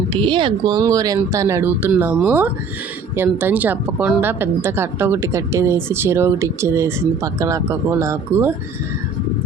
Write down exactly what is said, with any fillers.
గోంగూర ఎంత అని అడుగుతున్నాము. ఎంత అని చెప్పకుండా పెద్ద కట్ట ఒకటి కట్టేదేసి చెరువు ఒకటి ఇచ్చేదేసింది పక్కన అక్కకు నాకు.